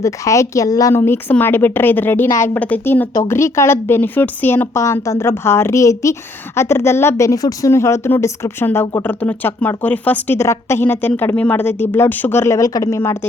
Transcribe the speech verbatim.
ಅದಕ್ಕೆ ಹಾಕಿ ಎಲ್ಲನೂ ಮಿಕ್ಸ್ ಮಾಡಿಬಿಟ್ರೆ ಇದು ರೆಡಿನ ಆಗಿಬಿಡ್ತೈತಿ. ಇನ್ನು ತೊಗರಿ ಕಾಳದ ಬೆನಿಫಿಟ್ಸ್ ಏನಪ್ಪ ಅಂತಂದ್ರೆ ಭಾರಿ ಐತಿ. ಅದ್ರದ್ದೆಲ್ಲ ಬೆನಿಫಿಟ್ಸನ್ನು ಹೇಳ್ತೀನಿ, ಡಿಸ್ಕ್ರಿಪ್ಷನ್ದಾಗ ಕೊಟ್ಟಿರ್ತೀನಿ, ಚೆಕ್ ಮಾಡ್ಕೊರಿ. ಫಸ್ಟ್ ಇದು ರಕ್ತಹೀನತೆಯನ್ನು ಕಡಿಮೆ ಮಾಡ್ತೈತಿ, ಬ್ಲಡ್ ಶುಗರ್ ಲೆವೆಲ್ ಕಡಿಮೆ ಮಾಡ್ತೈತಿ,